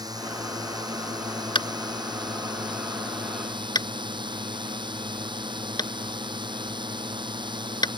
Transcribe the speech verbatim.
(no speech)